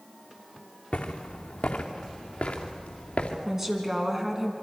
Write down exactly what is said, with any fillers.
Monsieur Galahad had